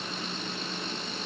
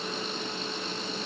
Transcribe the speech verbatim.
(no speech)